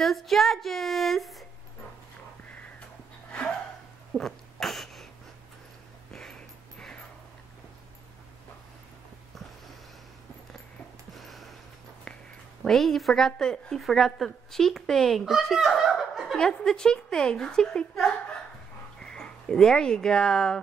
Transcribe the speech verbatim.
Those judges. Wait, you forgot the you forgot the cheek thing. The cheek, you got the cheek thing. The cheek thing. There you go.